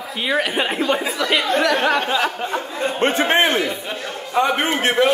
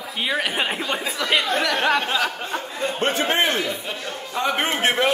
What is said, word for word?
here, and then I went straight. But you Bailey, I do give it.